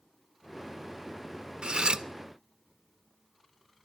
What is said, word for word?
(no speech)